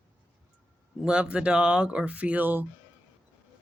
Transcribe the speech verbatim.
love the dog or feel